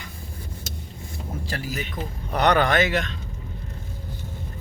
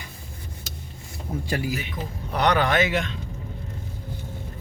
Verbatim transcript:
ਹੁਣ ਚੱਲੀਏ। ਦੇਖੋ ਆਹ ਰਾਹ ਹੈਗਾ,